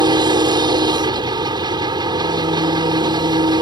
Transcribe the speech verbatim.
(no speech)